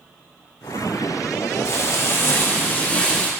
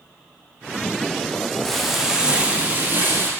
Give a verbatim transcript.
(no speech)